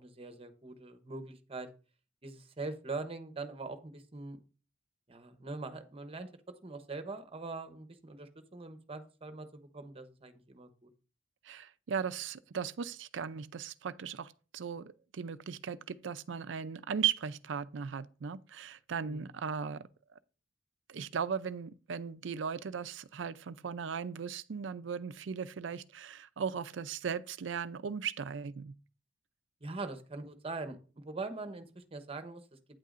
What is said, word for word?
'Ne sehr, sehr gute Möglichkeit. Dieses Self-Learning dann aber auch 'n bisschen ja, ne, man hat man lernt ja trotzdem noch selber, aber 'n bisschen Unterstützung im Zweifelsfall mal zu bekommen, das ist eigentlich immer gut. Ja, das das wusste ich gar nicht, dass es praktisch auch so die Möglichkeit gibt, dass man einen Ansprechpartner hat, ne? Dann, Mhm. äh ich glaube, wenn wenn die Leute das halt von vornherein wüssten, dann würden viele vielleicht auch auf das Selbstlernen umsteigen. Ja, das kann gut sein. Wobei man inzwischen ja sagen muss, es gibt